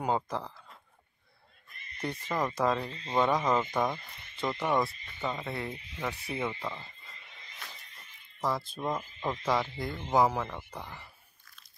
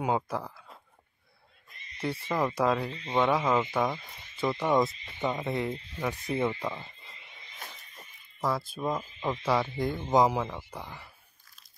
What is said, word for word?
अवतार। तीसरा अवतार है वराह अवतार। चौथा अवतार है नरसिंह अवतार। पांचवा अवतार है वामन अवतार।